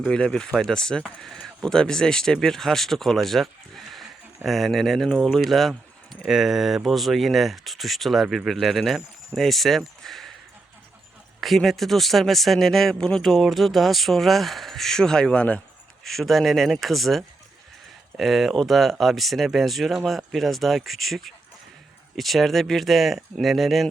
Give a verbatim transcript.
Böyle bir faydası. Bu da bize işte bir harçlık olacak. Ee, nenenin oğluyla e, Bozo yine tutuştular birbirlerine. Neyse. Kıymetli dostlar, mesela nene bunu doğurdu. Daha sonra şu hayvanı. Şu da nenenin kızı. Ee, o da abisine benziyor ama biraz daha küçük. İçeride bir de nenenin